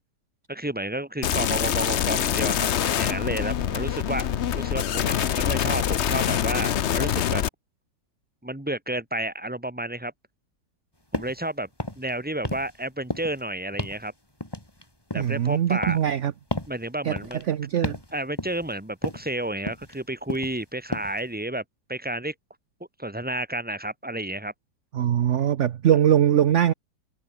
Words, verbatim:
ก็คือหมายก็คือกองกองกองกองกองอย่างเดียวอย่างนั้นเลยแล้วผมรู้สึกว่ารู้สึกว่าผมไม่ค่อยชอบผมชอบแบบว่ารู้สึกแบบมันเบื่อเกินไปอารมณ์ประมาณนี้ครับผมเลยชอบแบบแนวที่แบบว่าแอดเวนเจอร์หน่อยอะไรอย่างเงี้ยครับแบบได้พบปะยังไงครับหมายถึงว่าเหมือนแอดเวนเจอร์แอดเวนเจอร์ก็เหมือนแบบพวกเซลล์อย่างเงี้ยก็คือไปคุยไปขายหรือแบบไปการได้สนทนากันนะครับอะไรอย่างเงี้ยครับอ๋อแบบลงลงลงนั่ง